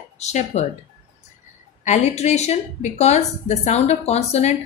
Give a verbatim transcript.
shepherd. Alliteration, because the sound of consonant